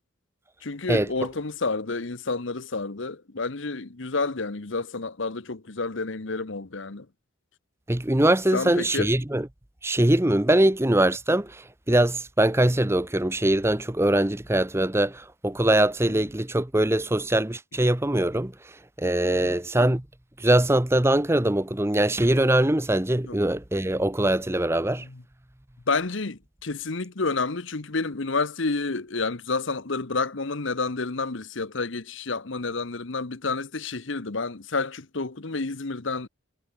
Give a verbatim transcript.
Çünkü Evet. ortamı sardı, insanları sardı. Bence güzeldi yani. Güzel sanatlarda çok güzel deneyimlerim oldu yani. Peki üniversitede Sen sence peki? şehir mi? Şehir mi? Ben ilk üniversitem biraz ben Kayseri'de okuyorum. Şehirden çok öğrencilik hayatı ya da okul hayatı ile ilgili çok böyle sosyal bir şey yapamıyorum. Ee, sen güzel sanatları da Ankara'da mı okudun? Yani şehir önemli mi sence ünivers- e, okul hayatıyla beraber? Bence kesinlikle önemli. Çünkü benim üniversiteyi yani güzel sanatları bırakmamın nedenlerinden birisi, yatay geçiş yapma nedenlerimden bir tanesi de şehirdi. Ben Selçuk'ta okudum ve İzmir'den